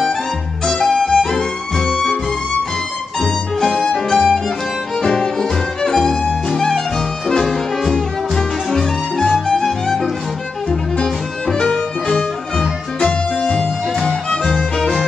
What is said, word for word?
(no speech)